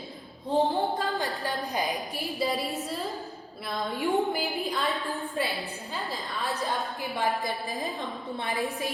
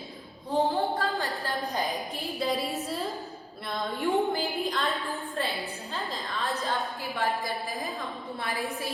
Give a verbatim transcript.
होमो का मतलब है कि there is you may be are to friends, है ना। आज आपके बात करते हैं हम तुम्हारे से